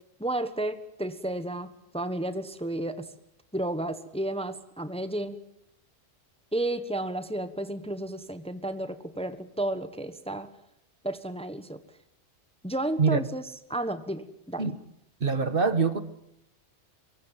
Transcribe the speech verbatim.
muerte, tristeza, familias destruidas, drogas y demás a Medellín, y que aún la ciudad pues incluso se está intentando recuperar de todo lo que esta persona hizo. Yo Mira, entonces, ah no, dime, dale. la verdad, yo